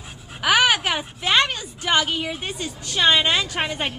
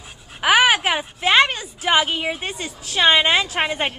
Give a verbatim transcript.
Ah, I've got a fabulous doggy here. This is China, and China's